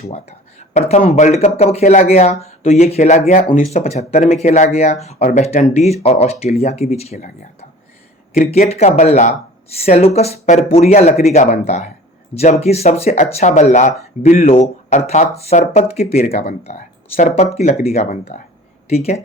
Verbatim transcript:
हुआ था। प्रथम वर्ल्ड कप कब खेला गया? तो ये खेला गया उन्नीस सौ पचहत्तर में खेला गया और वेस्ट इंडीज और ऑस्ट्रेलिया के बीच खेला गया था। क्रिकेट का बल्ला सेलुकस परपुरिया लकड़ी का बनता है, जबकि सबसे अच्छा बल्ला बिल्लो अर्थात सरपत के पेड़ का बनता है, सरपत की लकड़ी का बनता है। ठीक है।